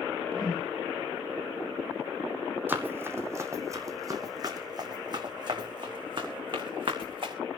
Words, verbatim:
(no speech)